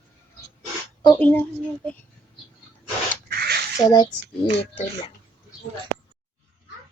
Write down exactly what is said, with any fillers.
Oh, inahan mo ba? So, let's eat. Wait lang.